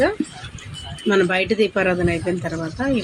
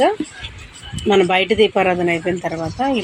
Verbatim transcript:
మన బయట దీపారాధన అయిపోయిన తర్వాత